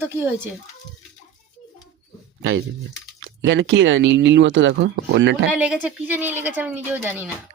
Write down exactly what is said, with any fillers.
তো কি হয়েছে? এখানে কি নীল নীল মতো দেখো, অন্যটা লেগেছে, কি জানি লেগেছে আমি নিজেও জানি না।